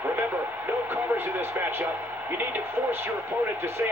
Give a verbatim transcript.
Remember, no covers in this matchup. You need to force your opponent to say